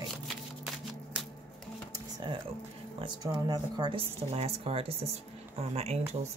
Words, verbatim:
So let's draw another card. This is the last card. This is uh, my angels